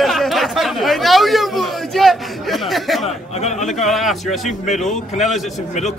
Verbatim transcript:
I know you would, yeah. I got I got to ask, you're at super middle, Canelo's at super middle,